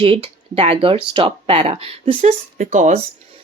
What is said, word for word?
jade, dagger, stop, para. This is because